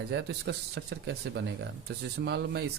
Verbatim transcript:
जाए तो इसका स्ट्रक्चर कैसे बनेगा। तो जैसे मान लो मैं इस